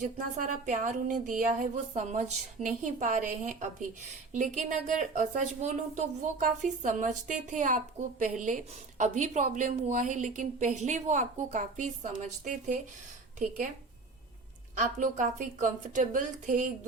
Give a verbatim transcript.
जितना सारा प्यार उन्हें दिया है वो समझ नहीं पा रहे हैं अभी। लेकिन अगर सच बोलूं तो वो काफी समझते थे आपको पहले, अभी प्रॉब्लम हुआ है लेकिन पहले वो आपको काफी समझते थे, ठीक है। आप लोग काफी कंफर्टेबल थे।